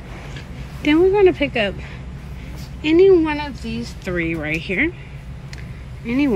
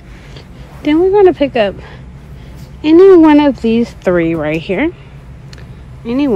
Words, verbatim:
Then we're going to pick up any one of these three right here. Any